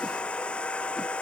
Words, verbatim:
(no speech)